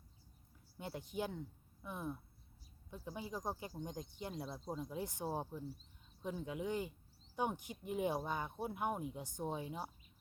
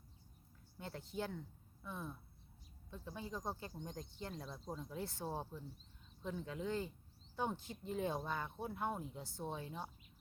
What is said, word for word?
แม่ตะเคียนเออเพิ่นก็ไม่ก็ก็แก๊กของแม่ตะเคียนแหละแบบพวกนั้นก็เลยซอเพิ่นเพิ่นก็เลยต้องคิดอยู่แล้วว่าคนเฮานี่ก็ซอยเนาะ